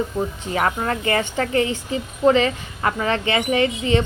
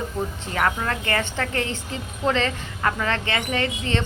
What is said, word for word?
করছি। আপনারা গ্যাসটাকে স্কিপ করে আপনারা গ্যাস লাইট দিয়ে